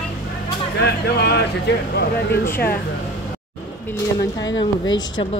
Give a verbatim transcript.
Grabe din siya. Bili naman tayo ng vegetable.